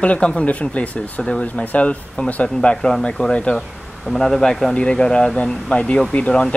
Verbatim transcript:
People have come from different places. So there was myself from a certain background, my co-writer from another background, Ire Gara, then my D O P, Doron